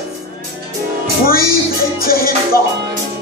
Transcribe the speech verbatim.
Breathe into him, God.